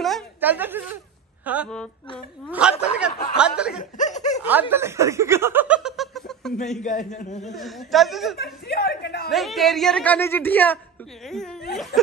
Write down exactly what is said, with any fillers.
चल चल चल हाथ चल कर हाथ चल कर हाथ चल कर नहीं गाय चल चल नहीं तेरिया रकाने चिट्ठियां